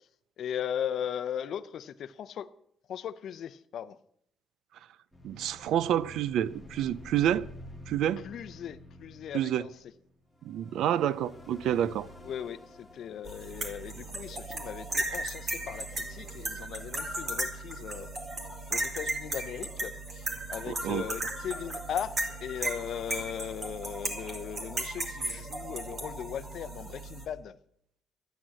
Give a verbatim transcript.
Et euh, l'autre, c'était François, François Cluzet, pardon. François Puiset. Puiset Puiset Puiset Cluzet, Cluzet avec Puiset. un C. Ah d'accord, ok d'accord. Oui, oui, c'était. Euh, et, euh, et du coup, oui, ce film avait été encensé par la critique et ils en avaient même fait une reprise euh, aux États-Unis d'Amérique avec euh, Kevin Hart et euh, le, le monsieur qui joue le rôle de Walter dans Breaking Bad.